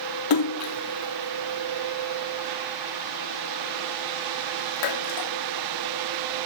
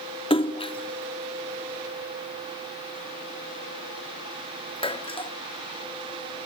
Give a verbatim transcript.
(no speech)